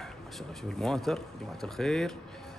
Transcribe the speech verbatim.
ما شاء الله شوف المواتر جماعة الخير،